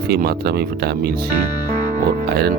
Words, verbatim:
काफ़ी मात्रा में विटामिन सी और आयरन